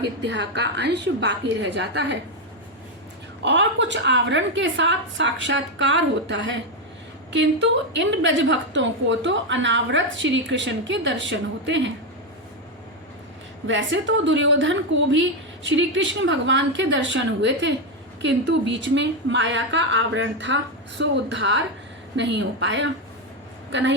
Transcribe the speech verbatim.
विद्या का अंश बाकी रह जाता है और कुछ आवरण के साथ साक्षात्कार होता है, किंतु इन ब्रज भक्तों को तो अनावरत श्री कृष्ण के दर्शन होते हैं। वैसे तो दुर्योधन को भी श्री कृष्ण भगवान के दर्शन हुए थे, किंतु बीच में माया का आवरण था, सो उद्धार नहीं हो पाया। कन्हैया